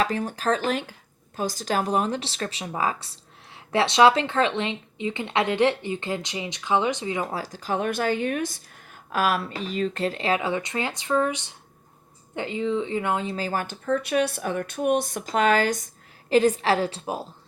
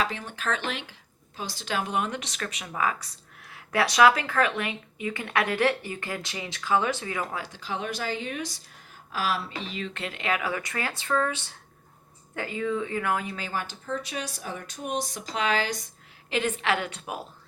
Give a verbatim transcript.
shopping cart link, post it down below in the description box. That shopping cart link, you can edit it. You can change colors if you don't like the colors I use. Um, you could add other transfers that you, you know, you may want to purchase, other tools, supplies. It is editable.